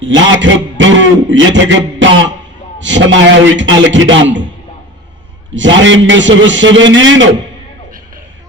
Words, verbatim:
ላከበሩ የተገባ ሰማያዊ ቃል ኪዳን ነው። ዛሬም የሰበሰበን ይህ ነው።